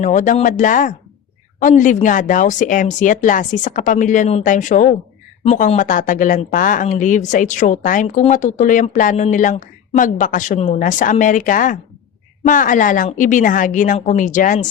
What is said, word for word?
Nood ang madla. On leave nga daw si M C at Lassie sa Kapamilya Noontime Show. Mukhang matatagalan pa ang leave sa It's Showtime kung matutuloy ang plano nilang magbakasyon muna sa Amerika. Maaalalang ibinahagi ng comedians